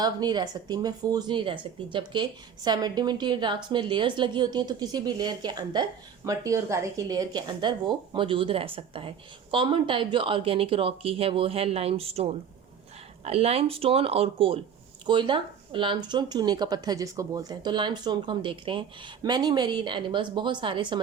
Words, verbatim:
Curve नहीं रह सकती, महफूज नहीं रह सकती। जबकि सेडिमेंट्री रॉक्स में लेयर्स लगी होती हैं तो किसी भी लेयर के अंदर, मट्टी और गारे की लेयर के अंदर वो मौजूद रह सकता है। कॉमन टाइप जो ऑर्गेनिक रॉक की है वो है लाइमस्टोन। लाइमस्टोन और कोल, कोयला, लाइमस्टोन चूने का पत्थर जिसको बोलते हैं। तो लाइमस्टोन को हम देख रहे हैं। मैनी मेरीन एनिमल्स, बहुत सारे